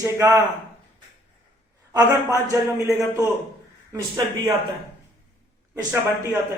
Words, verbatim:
पूछेगा अगर पांच जगह मिलेगा तो मिस्टर बी आता है, मिस्टर बंटी आता है।